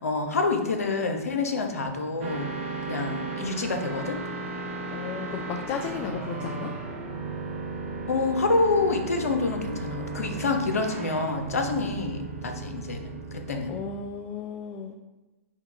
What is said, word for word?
어, 하루 이틀은 세네 시간 자도 그냥 유지가 되거든? 어, 그럼 막 짜증이 나고 그러지 않아? 어, 하루 이틀 정도는 괜찮아. 그 이상 길어지면 짜증이 나지, 이제는. 그때는. 어,